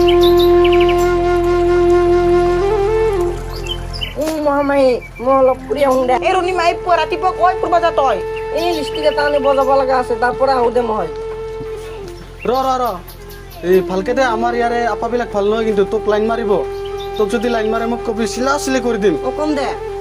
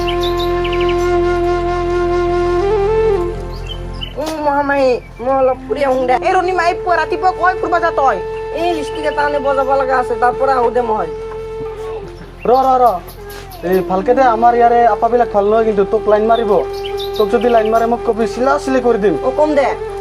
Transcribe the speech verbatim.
Mamai mau lapuri yang dah. Eh Roni mai pura tiba koi pura baca toy. Eh listi kita ane baca bala gas. Tapi orang udah mau. Ro ro ro. Eh falke deh amar yare apa bila falno gitu tok line mari bo. Tok jadi line mari mau kopi sila sila kori dim. Oh kom deh.